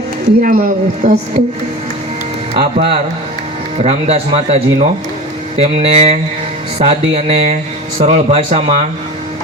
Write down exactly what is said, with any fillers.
આભાર રામદાસ માતાજીનો. તેમને સાદી અને સરળ ભાષામાં